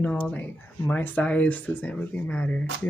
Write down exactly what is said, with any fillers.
No, like my size doesn't really matter.